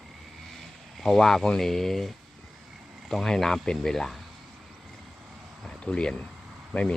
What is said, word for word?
เพราะว่าพวกนี้ต้องให้น้ำเป็นเวลาทุเรียนไม่มี